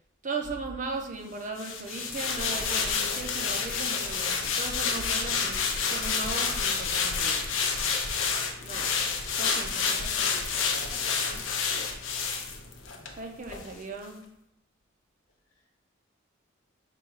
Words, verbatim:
Todos somos magos sin importar nuestro origen, nada de que nos la riqueza ni nada. Todos somos magos sin somos magos sin importar nuestro origen. No, ¿sabes qué me salió?